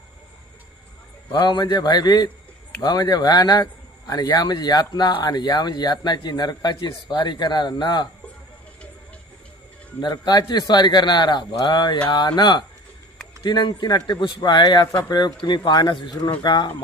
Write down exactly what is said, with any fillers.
भाव म्हणजे भयभीत, भाव म्हणजे भयानक, आणि या म्हणजे यातना, आणि या म्हणजे यातनाची नरकाची स्वारी करणारा न नरकाची स्वारी करणारा भयान तीन अंकी नाट्यपुष्प आहे. याचा प्रयोग तुम्ही पाहण्यास विसरू नका.